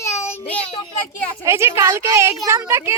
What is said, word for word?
এই যে কালকে এক্সামটা কে